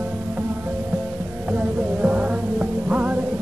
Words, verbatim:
Hare